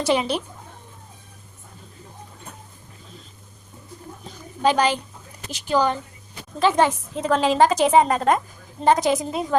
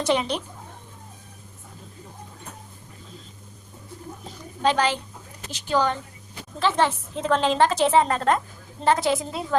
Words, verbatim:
చేయండి. Bye bye. Ishq you all. ఇంకా guys ఇదిగో నేను ఇందాక చేశాను అన్నా కదా, ఇందాక చేసింది